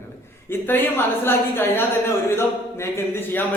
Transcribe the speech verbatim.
ഇത്രയും മനസ്സിലാക്കി കഴിഞ്ഞാൽ തന്നെ ഒരുവിധം നിങ്ങൾക്ക് എന്ത് ചെയ്യാൻ